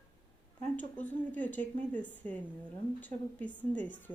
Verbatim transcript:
Ben çok uzun video çekmeyi de sevmiyorum. Çabuk bitsin de istiyorum.